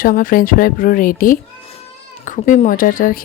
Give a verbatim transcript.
তো আমার French fry পুরো রেডি, খুবই মজাদার।